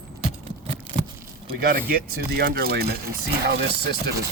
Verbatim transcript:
we got to get to the underlayment and see how this system is